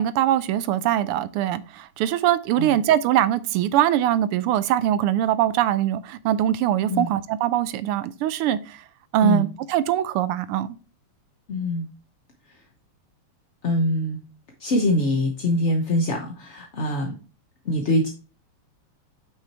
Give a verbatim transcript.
一个大暴雪所在的，对。只是说有点嗯。在走两个极端的这样一个比如说我夏天我可能热到爆炸的那种，那冬天我就疯狂嗯。下大暴雪这样，就是，呃，不嗯。太中和吧，嗯。嗯。嗯，谢谢你今天分享，呃，你对